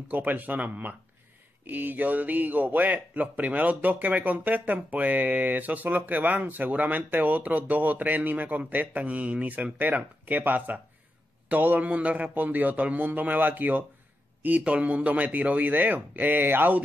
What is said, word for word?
cinco personas más. Y yo digo, pues, los primeros dos que me contesten, pues esos son los que van. Seguramente otros dos o tres ni me contestan y ni se enteran. ¿Qué pasa? Todo el mundo respondió, todo el mundo me vaqueó y todo el mundo me tiró video, eh, audio.